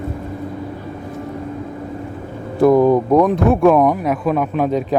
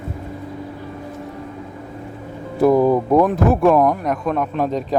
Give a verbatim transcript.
তো বন্ধুগণ, এখন আপনাদেরকে